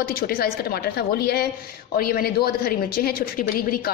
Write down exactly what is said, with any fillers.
बहुत ही छोटे साइज का टमाटर था वो लिया है, और ये मैंने दो अदद हरी मिर्चें हैं छोटी छोटी बड़ी बड़ी